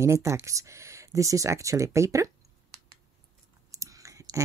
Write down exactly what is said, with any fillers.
mini tags. This is actually paper.